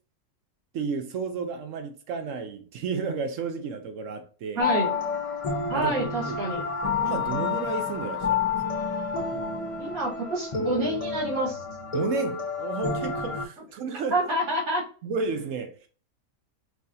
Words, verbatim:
っていう想像があまりつかないっていうのが正直なところあって、はい、はい、確かに。今どのぐらい住んでらっしゃるんですか？今、今年ごねんになります。ごねん？あ、結構、すごいですね。